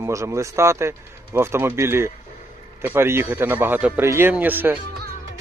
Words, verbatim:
Можемо листати, в автомобілі тепер їхати набагато приємніше.